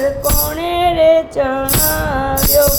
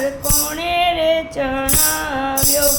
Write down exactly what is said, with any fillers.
કોણે રે ચણાવ્યો